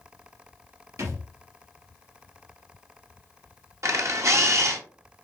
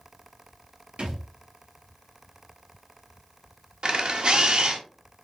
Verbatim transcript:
(no speech)